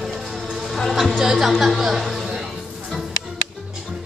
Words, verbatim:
Mặt trời trong tận rồi.